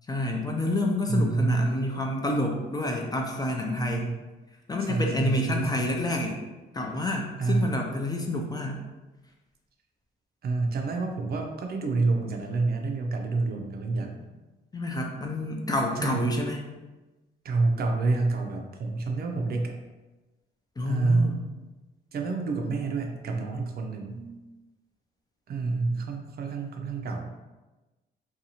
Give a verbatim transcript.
ใช่เพราะเนื้อเรื่องมันก็สนุกสนานมันมีความตลกด้วยตามสไตล์หนังไทยแล้วมันยังเป็นแอใช่ใช่นิเมชันไทยแรกๆอีกเก่ามากซึ่งมันแบอ่าบเป็นอะไรที่สนุกมากอ่าจำได้ว่าผมก็ก็ได้ดูในโรงเหมือนกันนะเรื่องเนี้ยได้มีโอกาสได้ดูในโรงกับเรื่องยักษ์ใช่ไหมครับมันเก่าใช่เก่าอยู่ใช่ไหมเก่าเก่าเลยอะเก่าแบบผมจำได้ว่าผมเด็กอะอ๋ออ่าจำได้ว่าดูกับแม่ด้วยกับน้องอีกคนหนึ่งเออค่อนค่อนข้างค่อนข้างเก่า